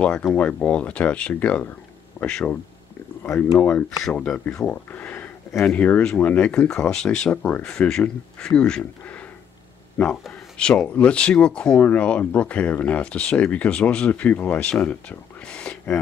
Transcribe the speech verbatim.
black and white ball attached together. I showed, I know I showed that before. And here is when they concuss, they separate. Fission, fusion. Now, so let's see what Cornell and Brookhaven have to say, because those are the people I sent it to. And